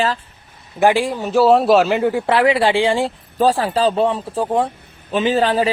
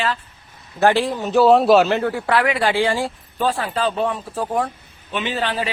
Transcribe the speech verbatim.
गाडी म्हणजे on government duty private गाडी आनी तो सांगता अबो आमचो कोण अमीत रानडे